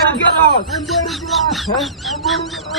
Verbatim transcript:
Amboru